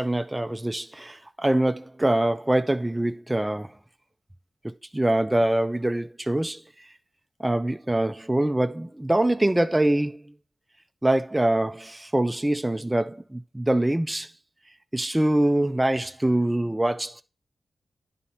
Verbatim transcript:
Net, I was this. I'm not uh, quite agree with uh, with, uh, the whether you choose uh, with, uh, full, but the only thing that I like uh, fall season is that the leaves. It's too nice to watch